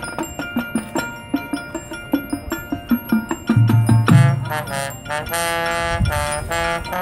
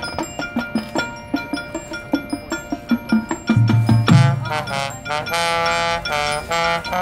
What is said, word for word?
(no speech)